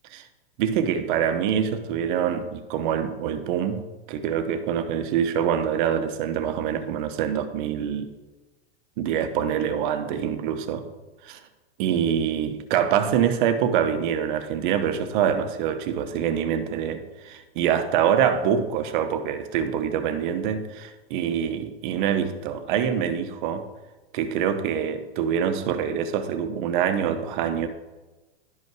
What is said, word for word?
Viste que para mí ellos tuvieron como el, o el boom, que creo que es cuando conocí yo cuando era adolescente, más o menos como no sé, en dos mil diez ponele o antes incluso. Y capaz en esa época vinieron a Argentina, pero yo estaba demasiado chico, así que ni me enteré. Y hasta ahora busco yo, porque estoy un poquito pendiente, y, y no he visto. Alguien me dijo que creo que tuvieron su regreso hace como un año o dos años,